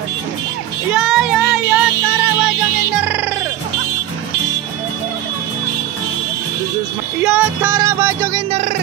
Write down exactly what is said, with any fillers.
Ya ya ya Tarabajaginder. Ya Tarabajaginder.